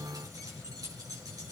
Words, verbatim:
(no speech)